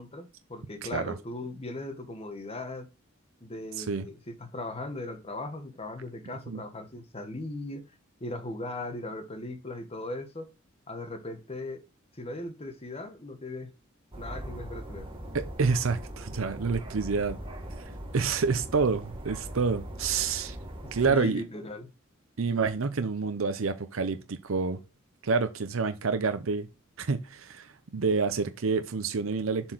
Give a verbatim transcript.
contra, porque claro, Claro, tú vienes de tu comodidad, sí, de si estás trabajando, ir al trabajo, si trabajas desde casa, trabajar sin salir, ir a jugar, ir a ver películas y todo eso, a de repente, si no hay electricidad, no tienes nada que meter el teléfono. e- exacto, ya, la electricidad es, es todo, es todo. Claro, Sí, y literal. y imagino que en un mundo así apocalíptico, claro, ¿quién se va a encargar de, de hacer que funcione bien la electricidad?